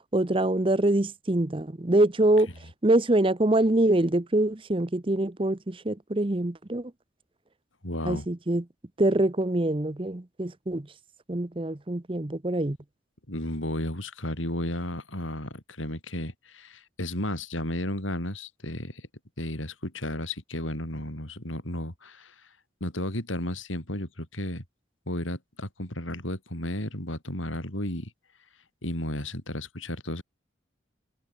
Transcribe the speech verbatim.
otra onda re distinta. De hecho, Ok. me suena como al nivel de producción que tiene Portishead, por ejemplo. Wow. Así que te recomiendo que, que escuches cuando tengas un tiempo por ahí. Mm, Voy a buscar y voy a, a- créeme que, es más, ya me dieron ganas de, de ir a escuchar, así que bueno, no, no, s- no, no, no te voy a quitar más tiempo, yo creo que voy a ir a, a comprar algo de comer, voy a tomar algo y, y me voy a sentar a escuchar todo.